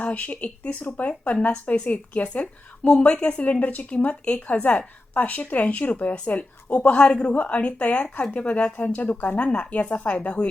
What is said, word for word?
सहाशे एकतीस रुपये पन्नास पैसे इतकी असेल. मुंबईत या सिलेंडरची किंमत एक हजार पाचशे त्र्याऐंशी रुपये असेल. उपहारगृह आणि तयार खाद्यपदार्थांच्या दुकानांना याचा फायदा होईल.